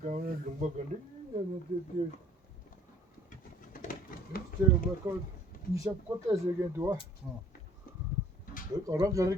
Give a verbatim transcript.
Kamu lumba gali, nanti itu bakal nisap kota segitu ah. Orang gali